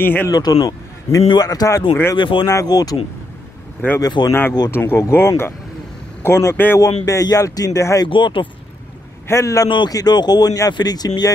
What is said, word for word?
hellotono min mi waɗata ɗum rewɓe fof na gotum rewɓe fof na gotum ko gonga kono ɓe wonɓe yaltinde hay goto hellanoki ɗo ko woni Afrique